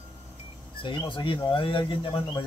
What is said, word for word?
Seguimos aquí, no hay alguien llamándome.